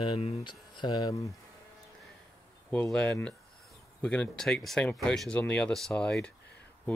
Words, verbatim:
and um, we'll then we're going to take the same approach as on the other side.